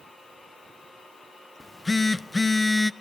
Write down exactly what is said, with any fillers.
(no speech)